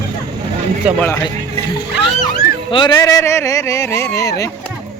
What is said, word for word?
आमचं बळ आहे. अरे रे रे रे रे रे रे रे